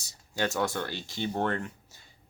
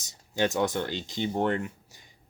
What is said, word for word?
That's also a keyboard.